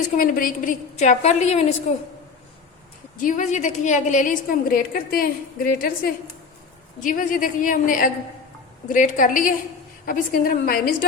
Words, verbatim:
इसको मैंने बारीक बारीक चॉप कर लिया मैंने इसको। जी बस ये देखिए एग ले ली, इसको हम ग्रेट करते हैं ग्रेटर से। जी बस ये देखिए हमने एग ग्रेट कर लिए। अब इसके अंदर हम मायोनीज